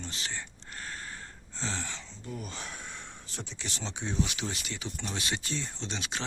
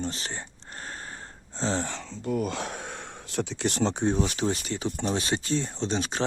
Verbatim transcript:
Бо все-таки смакові властивості тут на висоті, один з кращих.